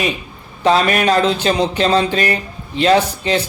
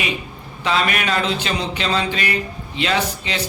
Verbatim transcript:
तामिळनाडूचे मुख्यमंत्री एस के